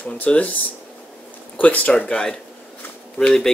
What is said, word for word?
one. So this is quick start guide. Really big.